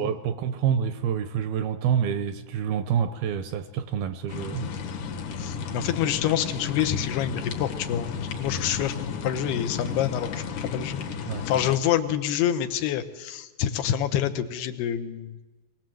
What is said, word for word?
Pour, pour comprendre, il faut, il faut jouer longtemps, mais si tu joues longtemps, après, ça aspire ton âme, ce jeu. Mais en fait, moi, justement, ce qui me saoulait, c'est que les gens, ils me reportent, tu vois. Moi, je suis là, je comprends pas le jeu et ça me banne, alors je comprends pas le jeu. Enfin, je vois le but du jeu, mais tu sais, forcément, t'es là, t'es obligé de...